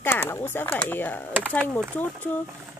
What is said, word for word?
Cả nó cũng sẽ phải uh, chênh một chút chứ.